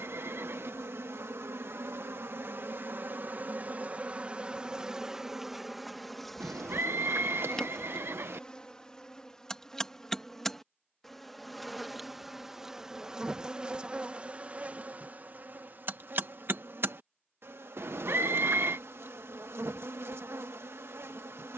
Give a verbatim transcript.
(no speech)